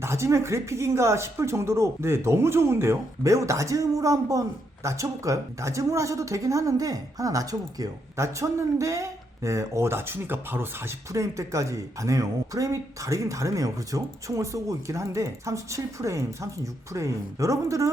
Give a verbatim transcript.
낮으면 그래픽인가 싶을 정도로 네 너무 좋은데요. 매우 낮음으로 한번 낮춰볼까요? 낮음으로 하셔도 되긴 하는데 하나 낮춰볼게요. 낮췄는데 네, 어 낮추니까 바로 사십 프레임대까지 가네요. 프레임이 다르긴 다르네요. 그렇죠? 총을 쏘고 있긴 한데 삼십칠 프레임, 삼십육 프레임. 여러분들은